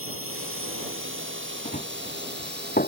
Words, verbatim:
(no speech)